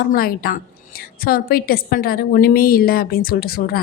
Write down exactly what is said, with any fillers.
நார்மலாகிட்டான். So அவர் போய் test பண்ணுறாரு, ஒன்றுமே இல்லை அப்படின்னு சொல்லிட்டு சொல்கிறாங்க.